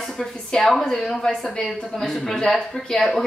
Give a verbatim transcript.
superficial, mas ele não vai saber totalmente uhum. do projeto, porque o